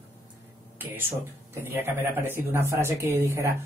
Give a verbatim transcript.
Que eso tendría que haber aparecido una frase que dijera